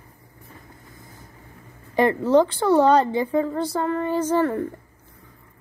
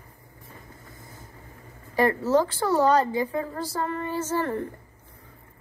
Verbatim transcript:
It looks a lot different for some reason.